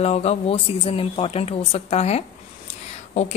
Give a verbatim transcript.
होगा वो season important हो सकता है। ओके